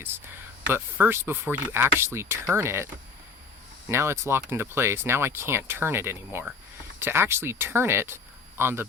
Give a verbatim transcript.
But first, before you actually turn it, now it's locked into place. Now I can't turn it anymore. To actually turn it, on the